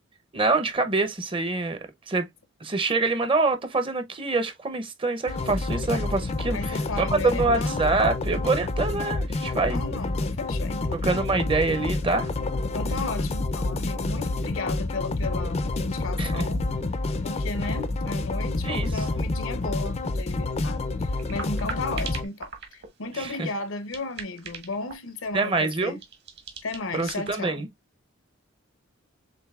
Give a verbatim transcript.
Não, de cabeça, isso aí. Você, você chega ali e manda, ó, tô fazendo aqui, acho que ficou meio estranho, será que eu faço isso? Será que eu faço aquilo? Aí você Vai fala mandando no e WhatsApp, eu vou orientando, né? A gente vai fechou então. trocando uma ideia ali, tá? Então tá ótimo, então, amigo. Muito obrigada pela, pela indicação. Porque, né, à noite vamos fazer uma Isso. comidinha boa. Porque... ah, mas então tá ótimo, então. Muito obrigada, viu, amigo? Bom fim de Até semana pra mais, você. viu? Até Pra mais. você Tchau, tchau. também.